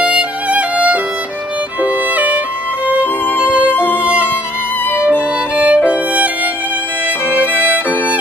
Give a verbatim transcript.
(no speech)